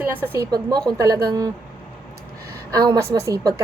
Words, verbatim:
lang sa sipag mo kung talagang uh, mas masipag ka